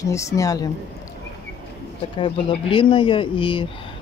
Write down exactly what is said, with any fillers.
не сняли. Такая была блинная и